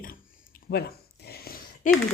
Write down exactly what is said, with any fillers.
Voilà. Et vous